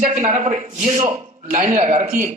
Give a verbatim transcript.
किनारा पर ये जो लाइन लगा रखी है